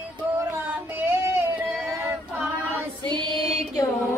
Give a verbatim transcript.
गोरा मेरे फांसी क्यों